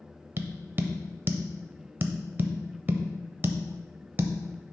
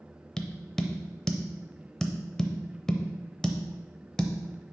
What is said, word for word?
(no speech)